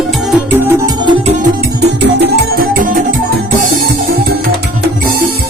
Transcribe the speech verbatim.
(no speech)